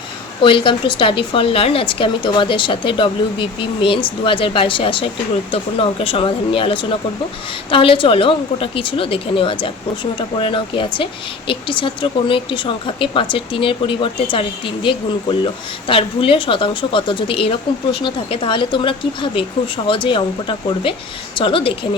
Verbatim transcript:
Welcome to study for learn. আজকে আমি তোমাদের সাথে ডব্লিউবিপি মেন্স দু হাজার বাইশে আসা একটি গুরুত্বপূর্ণ অঙ্কের সমাধান নিয়ে আলোচনা করব। তাহলে চলো অঙ্কটা কী ছিল দেখে নেওয়া যাক। প্রশ্নটা পড়ে নাও কি আছে। একটি ছাত্র কোনো একটি সংখ্যাকে পাঁচের তিনের পরিবর্তে চারের তিন দিয়ে গুণ করলো, তার ভুলের শতাংশ কত? যদি এরকম প্রশ্ন থাকে তাহলে তোমরা কিভাবে খুব সহজেই অঙ্কটা করবে চলো দেখে